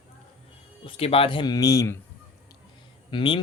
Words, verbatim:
उसके बाद है मीम। मीम